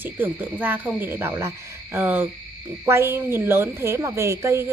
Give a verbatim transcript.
Chị tưởng tượng ra không thì lại bảo là uh, quay nhìn lớn thế mà về cây